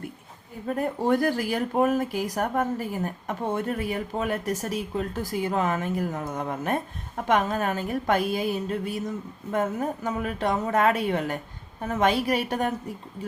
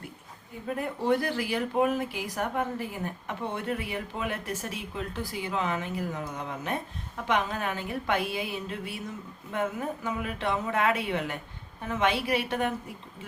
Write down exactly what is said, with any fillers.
ഇവിടെ ഒരു റിയൽ പോളിൻ്റെ കേസാണ് പറഞ്ഞിരിക്കുന്നത്. അപ്പോൾ ഒരു real Paul at Z equal to zero ആണെങ്കിൽ എന്നുള്ളതാണ് പറഞ്ഞത്. അപ്പോൾ അങ്ങനെയാണെങ്കിൽ പൈ ഐ ഇൻറ്റു വി എന്ന് പറഞ്ഞ് നമ്മളൊരു ടേം കൂടെ ആഡ് ചെയ്യുമല്ലേ. കാരണം വൈ ഗ്രേറ്റർ ദാൻ